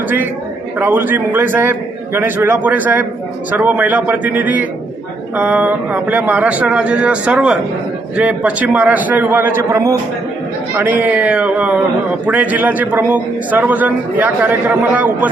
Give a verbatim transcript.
जी राहुलजी मुंगळे साहेब, गणेश वेळापुरे साहेब, सर्व महिला प्रतिनिधी, आपल्या महाराष्ट्र राज्याचे सर्व जे पश्चिम महाराष्ट्र विभागाचे प्रमुख आणि पुणे जिल्ह्याचे प्रमुख सर्वजण या कार्यक्रमाला उपस्थित